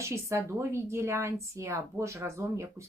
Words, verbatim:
садовій ділянці, або ж разом якусь